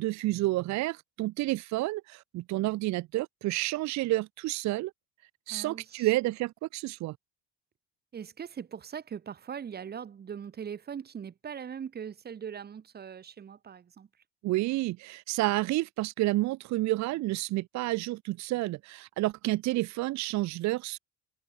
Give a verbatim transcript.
de fuseaux horaires, ton téléphone ou ton ordinateur peut changer l'heure tout seul, Ah sans que tu oui. aides à faire quoi que ce soit. Est-ce que c'est pour ça que parfois il y a l'heure de mon téléphone qui n'est pas la même que celle de la montre, heu, chez moi, par exemple? Oui, ça arrive parce que la montre murale ne se met pas à jour toute seule, alors qu'un téléphone change l'heure